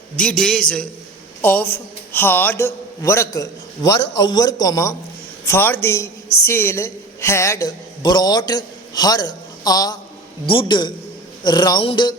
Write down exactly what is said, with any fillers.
the days of hard work were over, comma, for the sale had brought her a good round